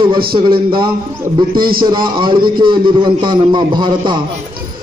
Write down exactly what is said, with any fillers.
ವರ್ಷಗಳಿಂದ ಬ್ರಿಟಿಷರ ಆಳ್ವಿಕೆಯಲ್ಲಿರುವಂತಹ ನಮ್ಮ ಭಾರತ